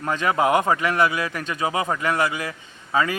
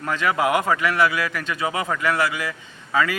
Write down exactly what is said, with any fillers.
माझ्या भावा फाटल्यान लागले, त्यांच्या जॉबा फाटल्यान लागले आणि